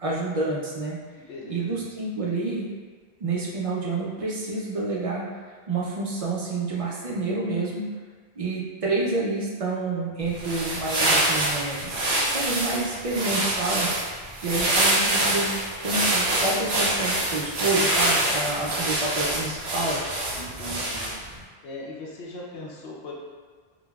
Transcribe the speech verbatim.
ajudantes, né? E dos cinco ali, nesse final de ano, eu preciso delegar uma função assim, de marceneiro mesmo. E três ali estão entre os mais, assim, os mais experimentados. E aí eu qual é a função que eu escolho para assumir o papel principal? É, e você já pensou,